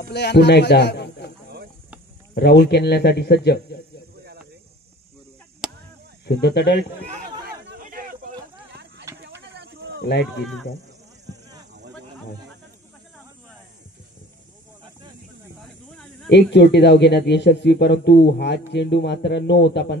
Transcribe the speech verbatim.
पुन्हा एकदा राहुल खेळण्यासाठी सज्ज. सुंदर तडल लाईट गेली का एक छोटी धाव घेण्यात यशस्वी, परंतु हा चेंडू मात्र न होता